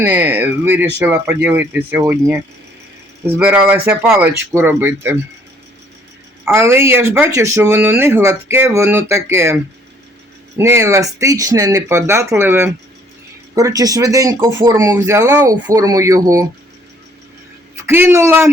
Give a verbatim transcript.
Не вирішила поділити сьогодні. Збиралася паличку робити. Але я ж бачу, що воно не гладке, воно таке не еластичне, не податливе. Коротше, швиденько форму взяла, у форму його вкинула.